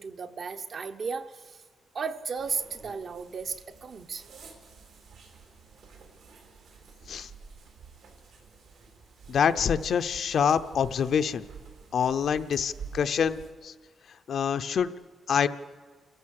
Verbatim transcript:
to the best idea or just the loudest accounts. That's such a sharp observation. Online discussion uh, should